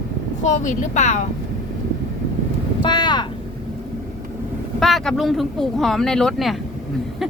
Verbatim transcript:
โควิดหรือเปล่าป้าป้ากับลุงถึงปลูกหอมในรถเนี่ย